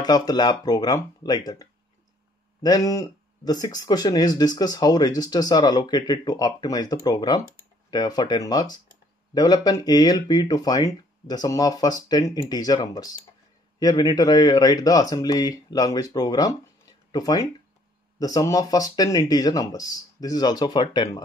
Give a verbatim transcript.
of the lab program, like that. Then the sixth question is discuss how registers are allocated to optimize the program for ten marks. Develop an A L P to find the sum of first ten integer numbers. Here we need to write the assembly language program to find the sum of first ten integer numbers. This is also for ten marks.